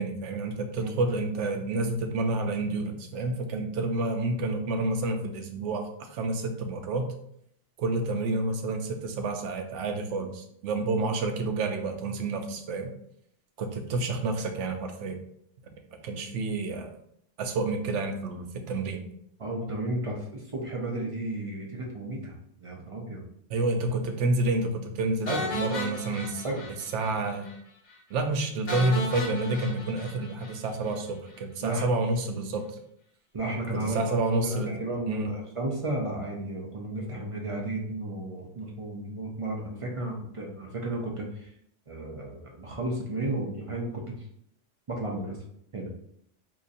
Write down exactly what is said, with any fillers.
يعني فاهم، انت بتدخل، انت الناس بتتمرن على انديورنس فاهم، فكانت ترم- ممكن اتمرن مثلا في الاسبوع خمس ست مرات، كل تمرينه مثلا ست سبع ساعات عادي خالص، جنبهم عشرة كيلو جري بقى تنظيم نفس فاهم. كنت بتفشخ نفسك يعني حرفيا، يعني ما كانش فيه أسوأ من كده يعني في في التمرين. اه، والتمارين بتاعت الصبح بدري دي دي كانت مميتة. يا نهار أبيض. ايوه، انت كنت بتنزل إيه؟ انت كنت بتنزل تتمرن مثلا الس- فجر. الساعة، لا مش لدرجة الفجر، النادي كان بيكون قافل لحد الساعة سبعة الصبح، كانت الساعة لا، سبعة ونص بالظبط. لا، احنا كان كنت الساعة علينا سبعة ونص علينا بت... تقريبا مم. خمسة. لا عادي، كنا بنفتح النادي عادي ونتمرن. أنا فاكر أنا كنت أنا فاكر أنا كنت آه، بخلص التمرين وفاهم كنت بطلع المدرسة هنا.